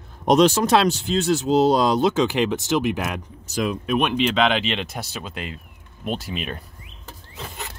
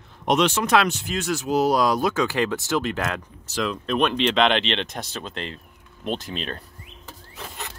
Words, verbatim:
Although sometimes fuses will uh, look okay but still be bad, so it wouldn't be a bad idea to test it with a multimeter.